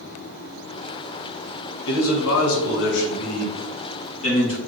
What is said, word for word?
It is advisable there should be an interval